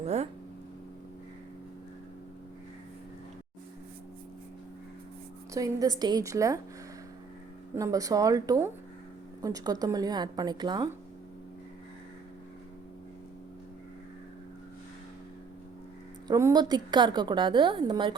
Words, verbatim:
So இந்த ஸ்டேஜில் நம்ம சால்ட்டும் கொஞ்சம் கொத்தமல்லியும் ஆட் பண்ணிக்கலாம். ரொம்ப திக்காக இருக்கக்கூடாது, இந்த மாதிரி